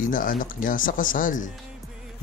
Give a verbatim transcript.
inaanak niya sa kasal.